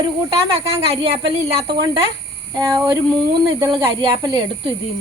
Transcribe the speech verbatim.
ഒരു കൂട്ടാൻ വെക്കാൻ കരിയാപ്പല ഇല്ലാത്തതുകൊണ്ട് ഒരു മൂന്ന് ഇതൾ കരിയാപ്പല എടുത്തു ഇതിൽ